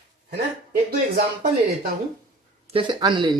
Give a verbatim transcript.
है ना। एक दो एग्जाम्पल ले लेता हूं, जैसे अन लेनी